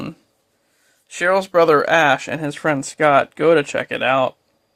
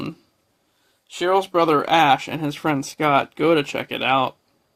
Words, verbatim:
Cheryl's brother Ash and his friend Scott go to check it out.